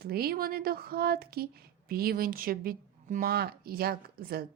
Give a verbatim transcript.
Йшли вони до хатки, півень чобітьма, як за